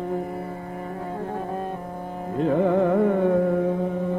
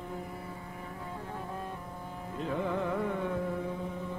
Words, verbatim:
Yeah.